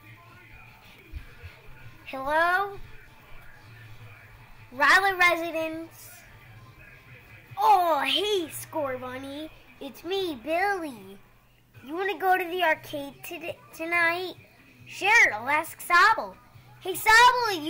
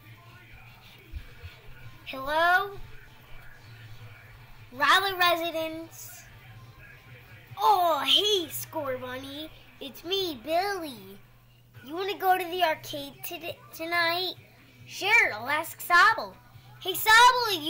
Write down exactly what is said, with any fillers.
Hello? Raleigh residents. Oh, hey, Score Bunny. It's me, Billy. You want to go to the arcade t tonight? Sure, I'll ask Sobble. Hey, Sobble, you